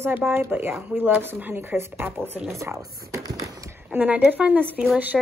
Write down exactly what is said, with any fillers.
I buy, but yeah, we love some Honeycrisp apples in this house. And then I did find this Fila shirt.